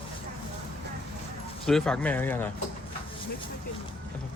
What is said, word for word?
ซื้อฝากแม่หรือยังอ่ะไม่ค่อยเป็น